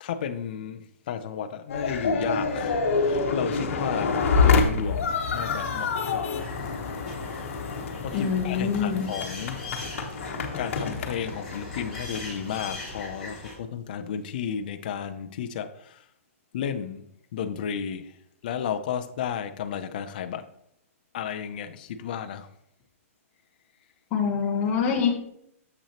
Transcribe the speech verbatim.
ถ้าเป็นต่างจังหวัดอะน่าจะอยู่ยากเราคิดว่าเมืองหลวงน่าจะเหมาะกว่าเพราะที่การแข่งขันของการทำเพลงของศิลปินน่าจะมีมากพอแล้วทุกคนต้องการพื้นที่ในการที่จะเล่นดนตรี และเราก็ได้กำไรจากการขายบัตร อะไรอย่างเงี้ยคิดว่านะ อ๋ออย่างนี้